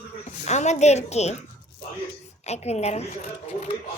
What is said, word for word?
আমাদেরকে এক মিনিট দাঁড়ান